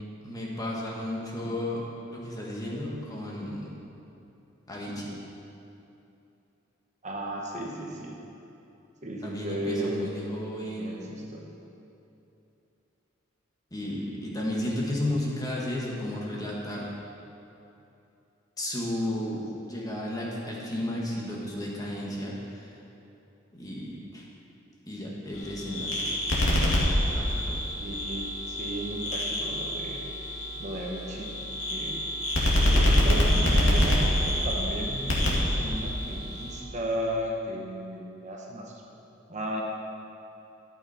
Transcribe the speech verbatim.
Me pasa mucho lo que estás diciendo con Avicii. Ah, sí, sí, sí. Sí, sí, También empezó muy fue de joven tiene su historia. y, y también siento que su música hace eso, como relatar su llegada al, al clímax y luego su decadencia y, y ya, el desenlace. Sí, sí, es muy trágico lo de, lo de Avicii. Eh, pues también un artista que hace más, más